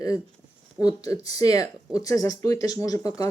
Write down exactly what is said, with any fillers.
От це, оце застой теж може показувати.